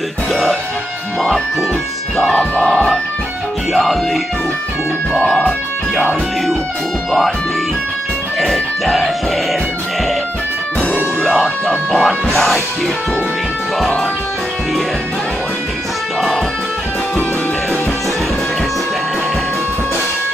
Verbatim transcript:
Makustama jaliukuva jaliukuvani, että herne rullatavan kaikki kuninkaan hienoa.